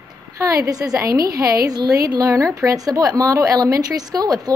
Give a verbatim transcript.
Hi, this is Amy Hayes, Lead Learner Principal at Model Elementary School with Florida.